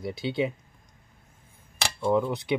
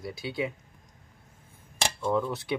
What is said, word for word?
ठीक है। और उसके